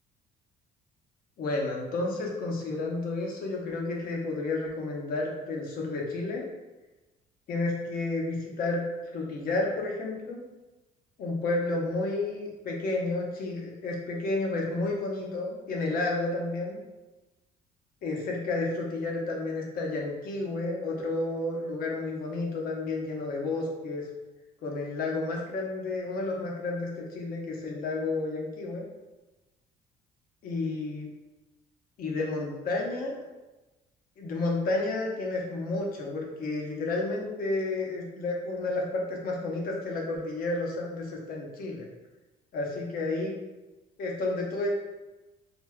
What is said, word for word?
Bueno, entonces considerando eso, yo creo que te podría recomendar el sur de Chile. Tienes que visitar Frutillar, por ejemplo, un pueblo muy pequeño, chi- es pequeño, es muy bonito, tiene lago también. Eh, cerca de Frutillar también está Yanquihue, otro lugar muy bonito también lleno de bosques, con el lago más grande, uno de los más grandes de Chile, que es el lago Yanquihue. Y, y de montaña, de montaña tienes mucho, porque literalmente es la- una de las partes más bonitas de la cordillera de los Andes está en Chile. Así que ahí es donde tú